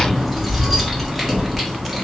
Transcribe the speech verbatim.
(no speech)